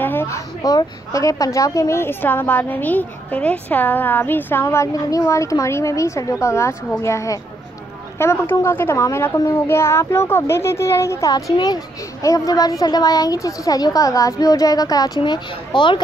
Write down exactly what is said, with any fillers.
है। और क्या पंजाब के में इस्लामाबाद में भी कहते अभी इस्लामाबाद में तो नहीं हुआ लेकिन मरी में भी सर्दियों का आगाज़ हो गया है। खैबर पख्तूनख्वा के तमाम इलाकों में हो गया। आप लोगों को अपडेट देते जा रहे हैं कि कराची में एक हफ्ते बाद सर्दियाँ आएंगी जिससे सर्दियों का आगाज़ भी हो जाएगा कराची में। और